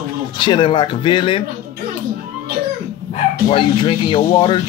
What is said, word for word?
chilling like a villain while you drinking your water.